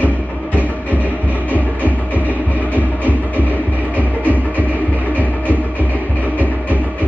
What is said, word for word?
(no speech)